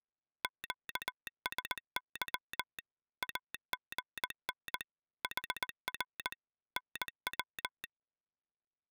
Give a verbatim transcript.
(no speech)